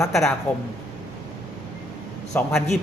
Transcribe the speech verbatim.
กรกฎาคมสองพันยี่สิบ